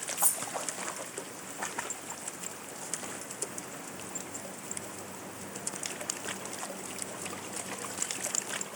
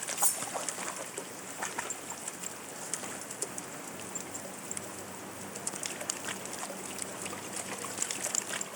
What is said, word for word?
(no speech)